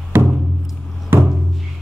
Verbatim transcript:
(no speech)